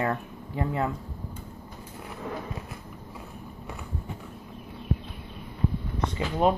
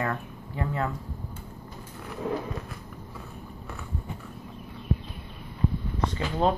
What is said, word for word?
Yeah, yum yum. Just give a little